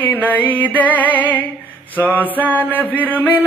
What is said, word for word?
नहीं दे सौ साल फिर मिल